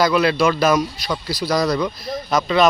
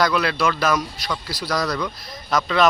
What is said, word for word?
ছাগলের দরদাম সব কিছু জানা যাবে। আপনারা